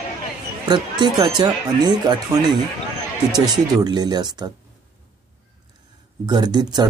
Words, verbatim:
प्रत्येकाच्या अनेक आठवणी तिच्याशी जोडलेल्या असतात. गर्दीत चढ